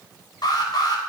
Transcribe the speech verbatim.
(no speech)